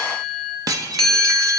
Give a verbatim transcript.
(no speech)